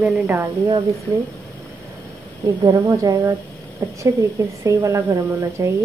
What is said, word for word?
मैंने डाल दिया। अब इसमें ये गर्म हो जाएगा, अच्छे तरीके से सही वाला गर्म होना चाहिए।